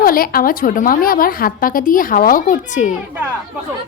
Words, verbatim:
বলে আমার ছোট মামি আবার হাত পাকা দিয়ে হাওয়াও করছে।